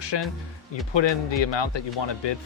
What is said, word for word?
You put in the amount that you want to bid